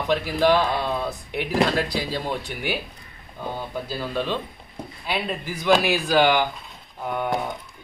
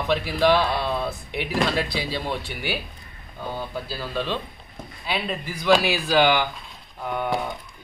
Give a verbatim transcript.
Offer కింద eighteen hundred change ఏమో వచ్చింది, పద్దెనిమిది వందలు. And this one is